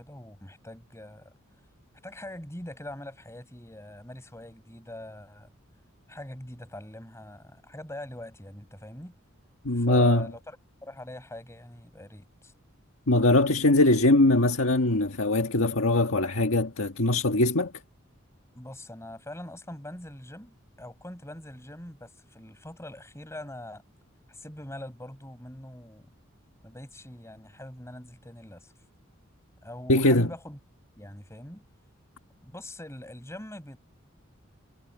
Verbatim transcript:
كده ومحتاج محتاج حاجة جديدة كده أعملها في حياتي، أمارس هواية جديدة، حاجة جديدة أتعلمها، حاجة تضيع لي وقتي يعني، أنت فاهمني؟ ما فلو تعرف تقترح عليا حاجة يعني يبقى يا ريت. ما جربتش تنزل الجيم مثلا في اوقات كده فراغك ولا حاجة ت- تنشط جسمك؟ بص أنا فعلا أصلا بنزل الجيم، أو كنت بنزل الجيم، بس في الفترة الأخيرة أنا حسيت بملل برضو منه. ما بقيتش يعني حابب إن أنا أنزل تاني للأسف، أو ليه حابب كده؟ أخد، يعني فاهمني. بص ال- الجيم